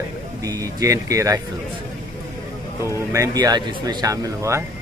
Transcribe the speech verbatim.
दी जे and के rifles, तो मैं भी आज इसमें शामिल हुआ।